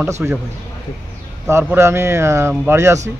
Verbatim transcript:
ঘন্টা switch off হয়। তারপরে আমি বাড়ি আসি,